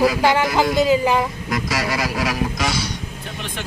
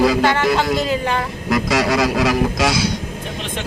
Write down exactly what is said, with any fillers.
Dan alhamdulillah maka orang-orang Mekah